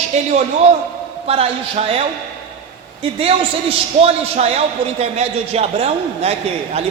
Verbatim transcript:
ele olhou para Israel, e Deus ele escolhe Israel por intermédio de Abrão, né, que ali